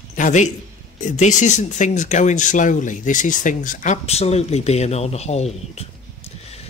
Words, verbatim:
Now, they, this isn't things going slowly. This is things absolutely being on hold.